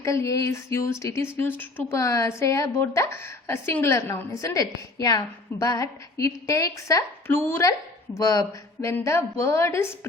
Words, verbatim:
A is used, it is used to uh, say about the uh, singular noun, isn't it? Yeah, but it takes a plural verb when the word is